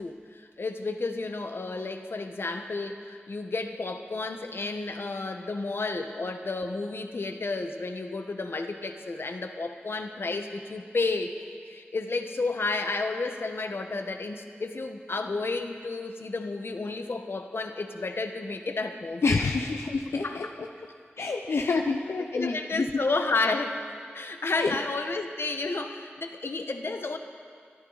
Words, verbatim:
It's because, you know, uh, like for example, you get popcorns in uh, the mall or the movie theaters when you go to the multiplexes, and the popcorn price which you pay is like so high. I always tell my daughter that in, if you are going to see the movie only for popcorn, it's better to make it at home Yeah, because it is so definitely. high. And I always say, you know, that y- there's